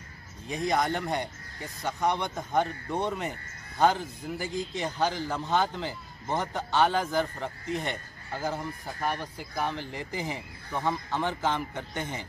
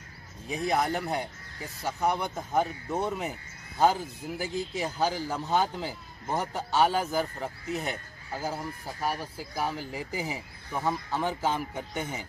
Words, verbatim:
यही आलम है कि सखावत हर दौर में, हर ज़िंदगी के हर लम्हात में बहुत आला ज़र्फ़ रखती है। अगर हम सखावत से काम लेते हैं तो हम अमर काम करते हैं।